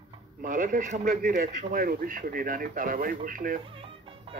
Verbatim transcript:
মারাঠা সাম্রাজ্যের এক সময়ের অধীশ্বরী রানী তারাবাই ভোসলের